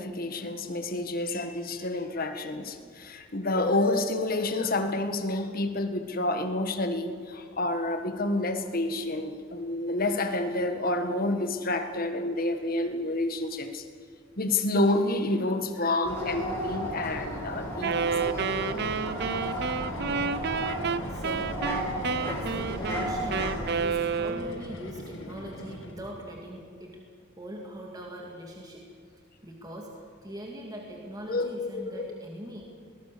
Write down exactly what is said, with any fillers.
notifications, messages, and digital interactions. The overstimulation sometimes make people withdraw emotionally or become less patient, um, less attentive, or more distracted in their real relationships, which slowly erodes warmth, empathy, and uh, intimacy. Yeah, so that that's the intention is how do we use technology without letting it hold out our relationship? Because clearly the technology isn't that enemy.